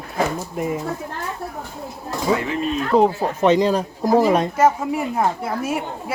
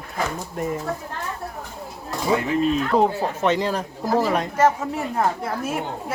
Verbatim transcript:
ไข่มดแดงไข่ไม่มีตู้ฝอยเนี่ยนะมะม่วงอะไรแก้วขมิ้นค่ะแต่อันนี้